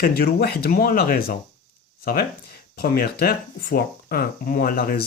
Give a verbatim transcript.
كنديروا واحد moins la raison صافي. première terme fois un moins la raison